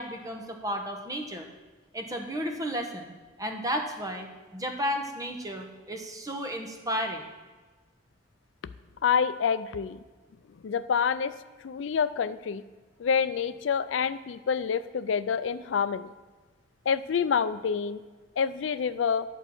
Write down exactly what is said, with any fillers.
becomes a part of nature. It's a beautiful lesson, and that's why Japan's nature is so inspiring. I agree. Japan is truly a country where nature and people live together in harmony. Every mountain, every river,